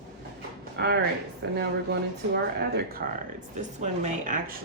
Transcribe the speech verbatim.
All right, so now we're going into our other cards. This one may actually